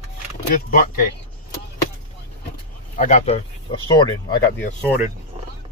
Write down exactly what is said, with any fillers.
this butt case. I got the assorted. I got the assorted